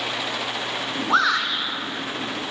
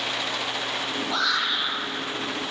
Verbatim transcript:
(no speech)